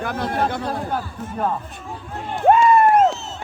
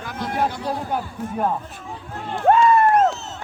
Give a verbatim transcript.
Studia, studia.